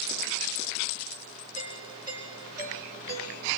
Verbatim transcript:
(no speech)